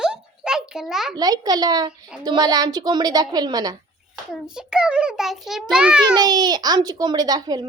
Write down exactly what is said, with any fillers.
Like करा. तुम्हाला आमची कोंबडी दाखवेल म्हणा. तुमची कोंबडी दाखवेल. तुमची नाही, आमची कोंबडी दाखवेल.